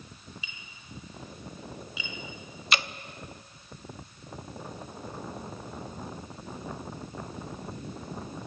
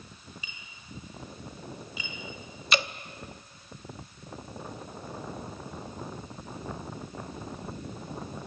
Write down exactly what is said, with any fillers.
(no speech)